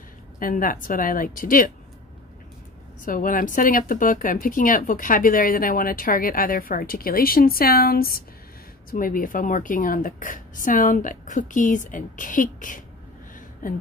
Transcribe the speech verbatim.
And that's what I like to do. So when I'm setting up the book, I'm picking out vocabulary that I want to target either for articulation sounds. So maybe if I'm working on the k sound, like cookies and cake,